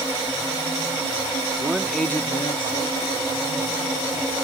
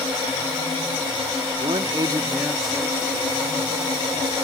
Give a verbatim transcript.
One aged man